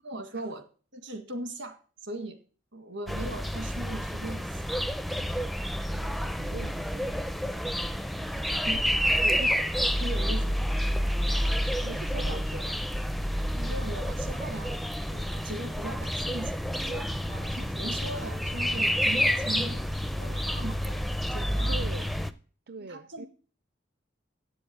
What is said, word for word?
跟我说我资质中下，所以我没有太需要你的练习。嗯，挺有意思。那我现在其实不要说一些能说的，就是没有什么。对。他正